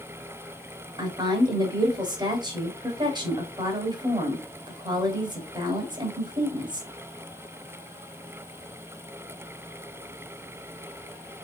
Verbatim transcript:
I find in the beautiful statue perfection of bodily form, the qualities of balance and completeness.